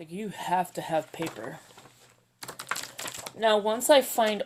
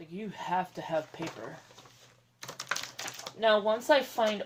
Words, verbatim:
Like, you have to have paper. Now, once I find